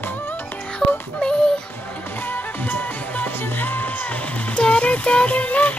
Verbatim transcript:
Help me. Da da da da da.